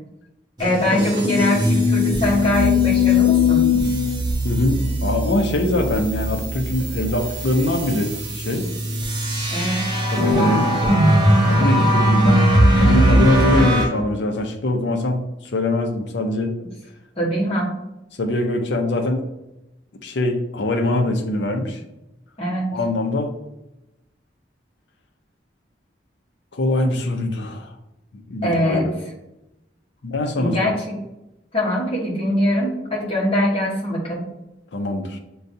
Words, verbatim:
E, bence bu genel kültürde sen gayet başarılısın. Hı hı. Ama şey zaten yani Atatürk'ün evlatlıklarından bile şey. Mesela şıkla okumasam söylemezdim sadece. Tabii ha. Sabiha Gökçen zaten şey havalimanına da ismini vermiş. Evet. O anlamda kolay bir soruydu. Evet. Ben sana Gerçi. Tamam peki dinliyorum. Hadi gönder gelsin bakalım. Tamamdır.